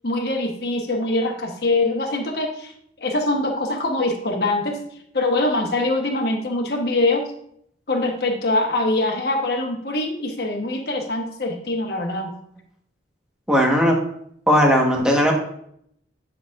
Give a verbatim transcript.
muy de edificios, muy de rascacielos. O sea, siento que esas son dos cosas como discordantes, pero bueno, me han salido últimamente muchos videos con respecto a, a viajes a Kuala Lumpur y, y se ve muy interesante ese destino, la verdad. Bueno, no- ojalá uno tenga la